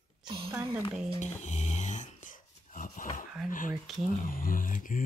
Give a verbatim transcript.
It's a panda bear. And uh-oh. Hardworking. Oh,